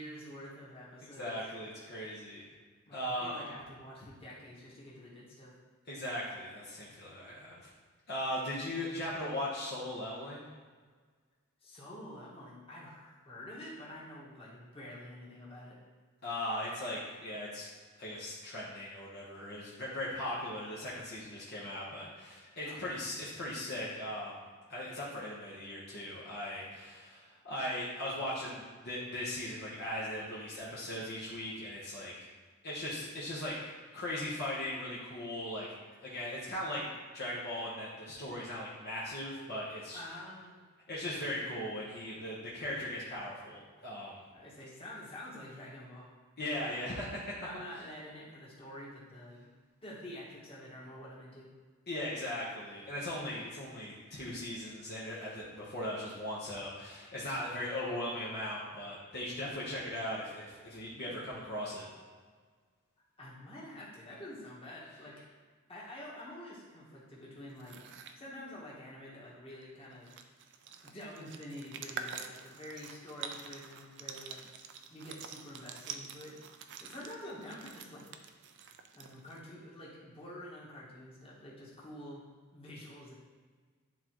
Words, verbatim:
years worth of episodes. Exactly, it's crazy. Like, um, I feel like I have to watch through decades just to get to the good stuff. Exactly, that's the same feeling I have. Uh, did you, did you happen to watch Solo Leveling? Solo Leveling? I've heard of it, but I know like barely anything about it. Uh, it's like, yeah, it's, I guess, trending or whatever. It was very, very popular. The second season just came out, but it's pretty, it's pretty sick. Um, it's up for Anime of the Year too. I, I, I was watching th this season like as they release episodes each week, and it's like, it's just, it's just like crazy fighting, really cool. Like again, it's kind of like Dragon Ball in that the story's not like massive, but it's, it's just very cool when he, the, the character gets powerful. Um, I say sounds sounds like Dragon Ball. Yeah, yeah. I'm not that in for the story, but the the theatrics of it are more what I'm into. Yeah, exactly. And it's only it's only two seasons, and at the, before that was just one, so it's not a very overwhelming amount. But they should definitely check it out if if, if you ever come across it. I might have to. That doesn't sound bad. Like I, I I'm always conflicted between like sometimes I like anime that like really kind of delve into the nitty gritty, like very story driven, very like you get super invested into it. But sometimes I'm down for just like I don't know, cartoon, like bordering on cartoon stuff, like just cool visuals.